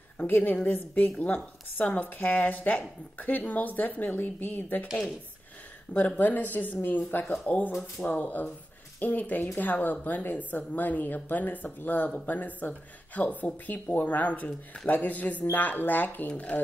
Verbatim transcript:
I'm getting in this big lump sum of cash. That could most definitely be the case. But abundance just means like an overflow of anything. You can have an abundance of money, abundance of love, abundance of helpful people around you. Like it's just not lacking. Uh,